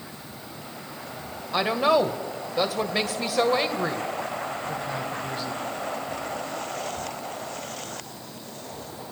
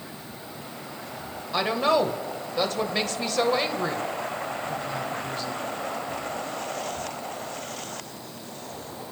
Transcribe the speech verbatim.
I don't know. That's what makes me so angry.